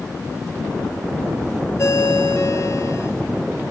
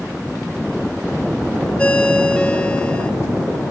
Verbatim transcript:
(no speech)